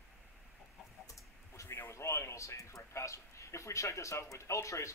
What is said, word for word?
which we know is wrong, and we'll say incorrect password. If we check this out with ltrace,